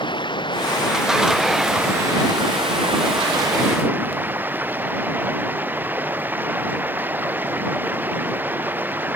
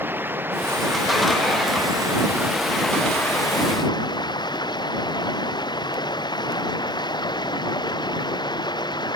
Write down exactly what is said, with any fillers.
(no speech)